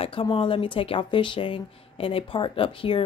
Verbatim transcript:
like, come on, let me take y'all fishing. And they parked up here